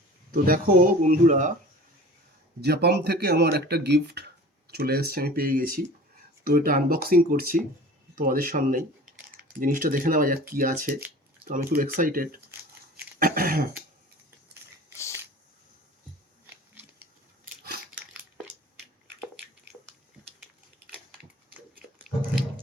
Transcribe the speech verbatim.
তো দেখো বন্ধুরা, জাপাম থেকে আমার একটা গিফট চলে এসেছে, আমি পেয়ে গেছি। তো এটা আনবক্সিং করছি তোমাদের সামনেই, জিনিসটা দেখে নেওয়া যাক কী আছে। তো আমি খুব এক্সাইটেড।